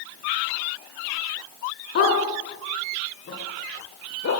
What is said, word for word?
(no speech)